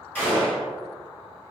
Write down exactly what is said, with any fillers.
(no speech)